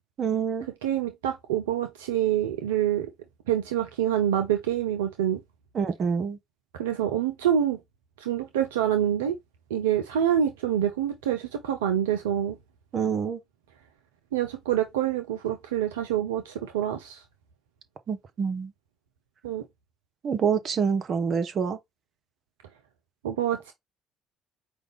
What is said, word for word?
음 그 게임이 딱 오버워치를 벤치마킹한 마블 게임이거든. 음음. 그래서 엄청 중독될 줄 알았는데 이게 사양이 좀 내 컴퓨터에 최적화가 안 돼서 음. 그냥 자꾸 렉 걸리고 그렇길래 다시 오버워치로 돌아왔어. 그렇구나. 응. 오버워치는 그럼 왜 좋아? 오버워치